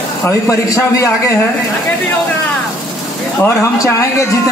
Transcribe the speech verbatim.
अभी परीक्षा भी आगे है और हम चाहेंगे जितने